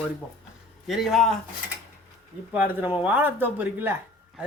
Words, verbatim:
பறிப்போம் சரிங்களா. இப்போ அடுத்து நம்ம வாழைத்தோப்பு இருக்குல்ல,